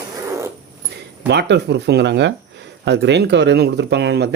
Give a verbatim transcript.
Water ப்ரூஃபுங்கிறாங்க. அதுக்கு rain cover எதுவும் கொடுத்துருப்பாங்கன்னு பார்த்தேன்.